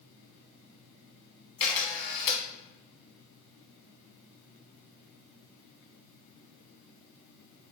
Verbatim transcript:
(no speech)